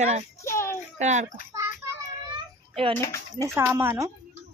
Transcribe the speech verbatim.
ఇక్కడ ఇక్కడ ఆడుకో. ఇవన్నీ నీ సామాను